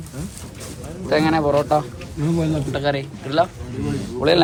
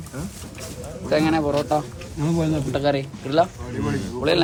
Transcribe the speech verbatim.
ഇതെങ്ങനെ പൊറോട്ട മുട്ടക്കറി ഇല്ല?